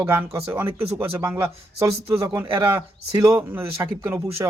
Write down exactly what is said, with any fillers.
গান করছে, অনেক কিছু করছে বাংলা চলচ্চিত্র যখন এরা ছিল শাকিব খান অবশ্যই